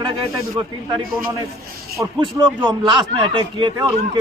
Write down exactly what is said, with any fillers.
गए थे, बिकॉज तीन तारीख को उन्होंने और कुछ लोग जो हम लास्ट में अटैक किए थे और उनके